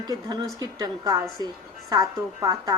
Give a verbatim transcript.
के धनुष की टंकार से सातों पाता